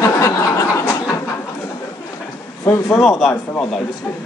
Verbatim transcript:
foi, foi maldade, foi maldade, desculpa.